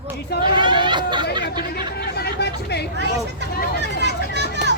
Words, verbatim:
Isa pa! Binigyan mo na naman kay batchmate.